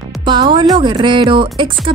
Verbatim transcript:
Paolo Guerrero, ex